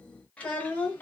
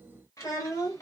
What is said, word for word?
Mommy.